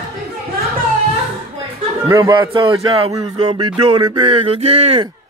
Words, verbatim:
Remember I told y'all we was gonna be doing it big again?